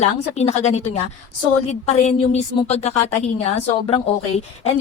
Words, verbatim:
lang sa pinakaganito niya, solid pa rin yung mismong pagkakatahi niya, sobrang okay. And